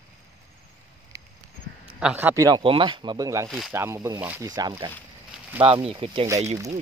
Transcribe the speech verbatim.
อ่ะครับพี่น้องผมมามาเบิ้งหลังที่สามมาเบิ้งหมองที่สามกันบ้ามีคือจังใดอยู่บุ้ย